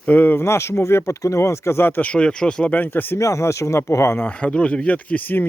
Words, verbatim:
В нашому випадку не можна сказати, що якщо слабенька сім'я, значить вона погана. Друзі, є такі сім'ї,